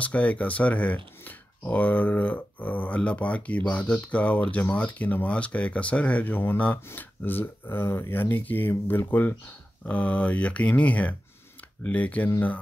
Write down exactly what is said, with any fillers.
उसका एक असर है और अल्लाह पाक की इबादत का और जमात की नमाज का एक असर है जो होना यानी कि बिल्कुल यकीनी है। लेकिन